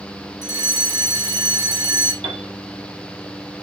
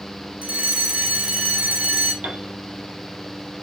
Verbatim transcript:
(no speech)